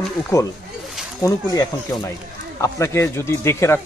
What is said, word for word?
উকল অনুকূলী এখন কেউ নাই। আপনাকে যদি দেখে রাখ